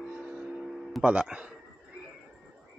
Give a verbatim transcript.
പത